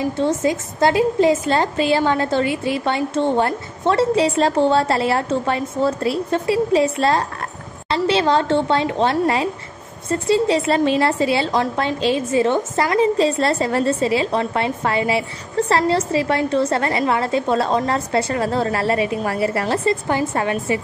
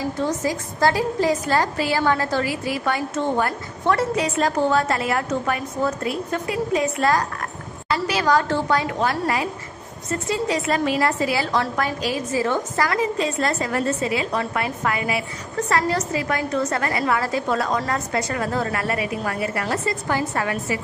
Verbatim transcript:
two six, thirteenth place la Priyamana Thozhi three point two one, fourteenth place la Poova Thalaiya two point four three, fifteenth place la Anbeva two point one nine, sixteenth place la Meena Serial one point eight zero, seventeenth place la seventh Serial one point five nine. So Sun News three point two seven and Vaanathai Pola one hour special வந்து ஒரு நல்ல rating வாங்கியிருக்காங்க six point seven six.